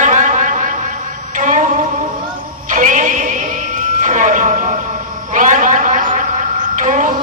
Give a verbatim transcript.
two, three, four. One, two.